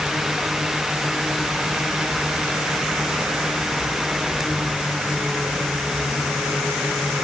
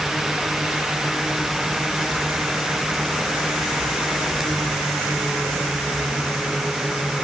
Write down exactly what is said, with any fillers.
(no speech)